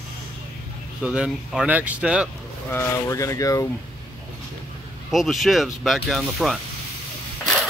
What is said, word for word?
So then our next step, uh, we're going to go pull the shivs back down the front.